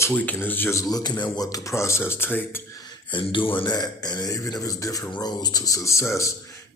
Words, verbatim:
tweaking. It's just looking at what the process take and doing that. And even if it's different roads to success,